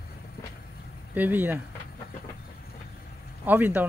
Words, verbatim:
baby nè, ó viên tàu